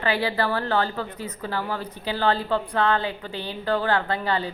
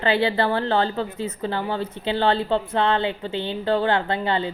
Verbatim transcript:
Try చేద్దామని lollipops తీసుకున్నాము. అవి చికెన్ లాలీపాప్సా లేకపోతే ఏంటో కూడా అర్థం కాలేదు.